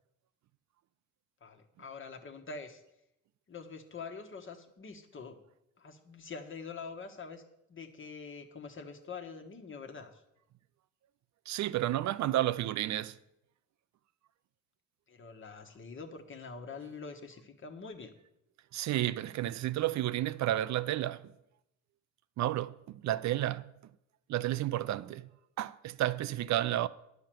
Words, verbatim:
Vale, ahora la pregunta es, ¿los vestuarios los has visto? ¿Has, si has leído la obra, sabes de qué, cómo es el vestuario del niño, ¿verdad? Sí, pero no me has mandado los figurines. Pero la has leído porque en la obra lo especifica muy bien. Sí, pero es que necesito los figurines para ver la tela. Mauro, la tela. La tela es importante. Está especificado en la obra.